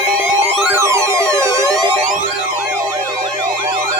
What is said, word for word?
(no speech)